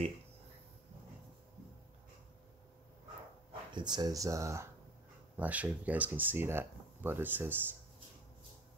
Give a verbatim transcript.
It says, uh, I'm not sure if you guys can see that, but it says